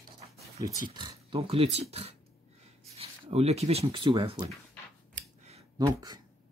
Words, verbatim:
لو تيتر. دونك لو تيتر ولا كيفاش مكتوب عفوا. دونك